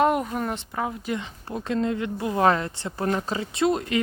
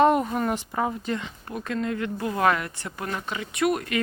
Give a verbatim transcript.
насправді поки не відбувається по накриттю. І